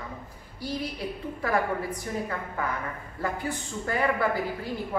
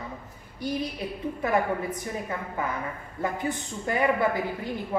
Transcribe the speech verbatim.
Ivi è tutta la collezione Campana, la più superba per i primi